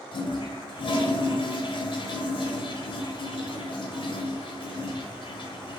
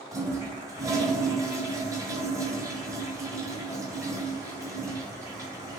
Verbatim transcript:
(no speech)